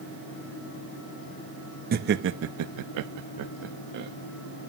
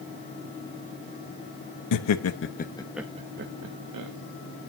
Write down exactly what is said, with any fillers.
(no speech)